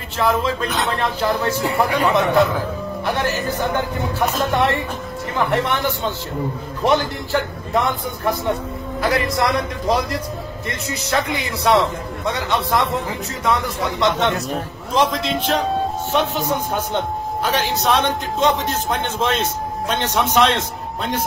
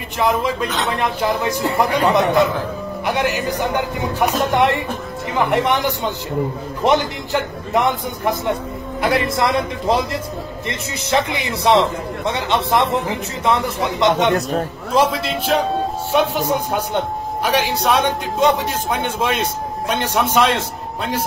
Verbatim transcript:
चारवे बना चारवे फदल बदतर अगर अमिस अंदर तम खसलत आई यम हैवानस मज खोल दिन दान सज खसलत अगर इंसान खोल दित ये शक्ल इंसान मगर अवसाफ दानस मज बदतर टोप दिन सब्ज सज खसलत अगर इंसान टोप दिस पन्निस बॉइस पन्निस हमसायस पन्निस